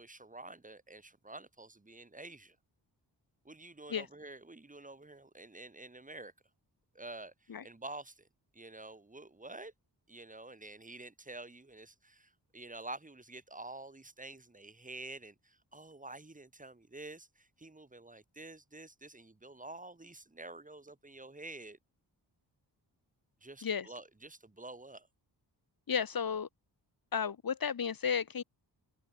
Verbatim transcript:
with Sharonda, and Sharonda supposed to be in Asia. What are you doing Yes. over here? What are you doing over here in in, in America, uh, Right. in Boston? You know what? What? You know, and then he didn't tell you, and it's you know a lot of people just get all these things in their head, and oh, why he didn't tell me this? He moving like this, this, this, and you build all these scenarios up in your head just to Yes. blow, just to blow up. Yeah, so, uh, with that being said, can